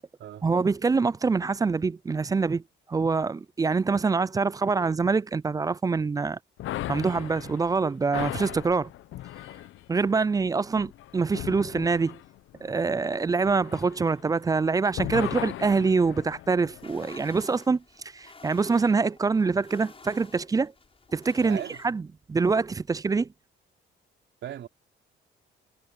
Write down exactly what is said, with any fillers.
اه. هو بيتكلم اكتر من حسن لبيب، من حسين لبيب. هو يعني انت مثلا لو عايز تعرف خبر عن الزمالك انت هتعرفه من آه، ممدوح عباس، وده غلط، ده مفيش استقرار. غير بقى ان اصلا مفيش فلوس في النادي. آه، اللعيبه ما بتاخدش مرتباتها، اللعيبه عشان كده بتروح الاهلي وبتحترف و... يعني بص اصلا، يعني بص مثلا نهائي القرن اللي فات كده، فاكر التشكيله؟ تفتكر ان في عارف. حد دلوقتي في التشكيله دي؟ فاهم.